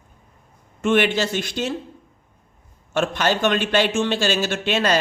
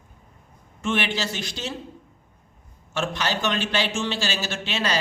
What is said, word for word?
To eight जा sixteen और five का मल्टीप्लाई टू में करेंगे तो टेन आएगा।